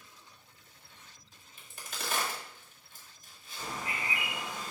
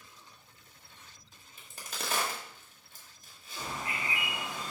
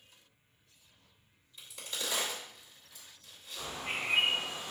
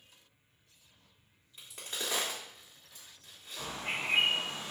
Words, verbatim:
(no speech)